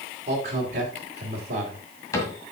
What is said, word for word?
All compact and methodical.